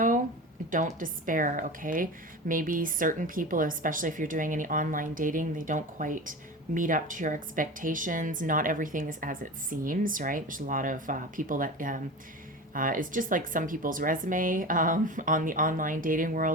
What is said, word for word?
Don't despair, okay? Maybe certain people, especially if you're doing any online dating, they don't quite meet up to your expectations. Not everything is as it seems, right? There's a lot of uh, people that um, uh, it's just like some people's resume um, on the online dating world.